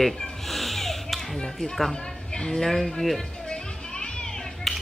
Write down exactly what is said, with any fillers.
I love you con. I love you.